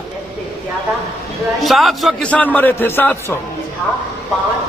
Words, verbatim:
सात सौ किसान मरे थे, सात सौ।